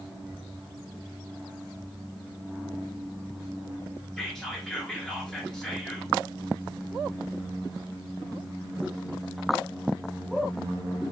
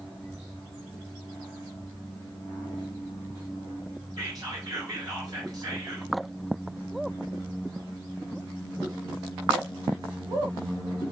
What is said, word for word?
Woo.